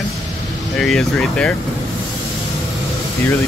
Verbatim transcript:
There he is right there. He really